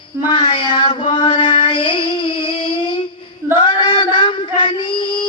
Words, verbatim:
মায়া ভরা এই দরাদাম খানি